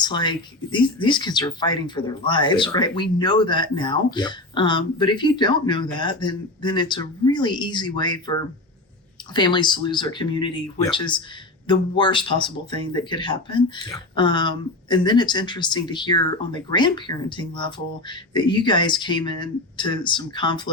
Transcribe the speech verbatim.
It's like these these kids are fighting for their lives, right? We know that now. Yep. Um, but if you don't know that, then then it's a really easy way for families to lose their community, which yep. is the worst possible thing that could happen. Yeah. Um, and then it's interesting to hear on the grandparenting level that you guys came in to some conflict